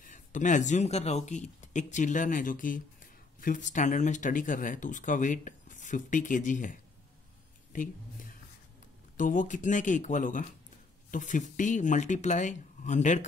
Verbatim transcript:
तो मैं अज्यूम कर रहा हूँ कि एक चिल्ड्रन है जो कि फिफ्थ स्टैंडर्ड में स्टडी कर रहा है, तो उसका वेट फिफ्टी केजी है, ठीक। तो वो कितने के इक्वल होगा? तो फिफ्टी मल्टीप्लाई हंड्रेड